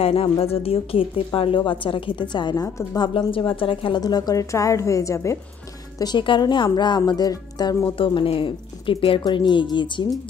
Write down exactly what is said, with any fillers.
চায় না, আমরা যদিও খেতে পারলেও বাচ্চারা খেতে চায় না। তো ভাবলাম যে বাচ্চারা খেলাধুলা করে টায়ার্ড হয়ে যাবে, তো সে কারণে আমরা আমাদের তার মতো মানে প্রিপেয়ার করে নিয়ে গিয়েছি।